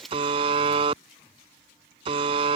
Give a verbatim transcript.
(no speech)